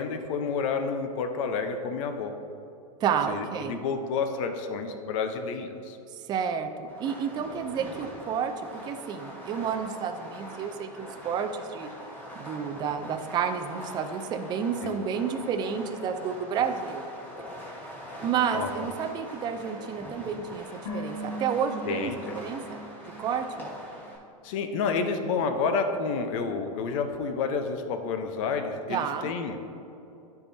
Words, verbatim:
e foi morar no em Porto Alegre com minha avó. Ou Tá, seja, ele ok. voltou às tradições brasileiras. Certo. E então quer dizer que o corte porque, assim, eu moro nos Estados Unidos e eu sei que os cortes de do da das carnes nos Estados Unidos é bem são Sim. bem diferentes das do do Brasil. Mas eu não Aham. sabia que da Argentina também tinha essa diferença. Até hoje tem essa Tem, tem. diferença de corte? Sim, não, eles bom, agora com eu eu já fui várias vezes para Buenos Aires, eles Tá. têm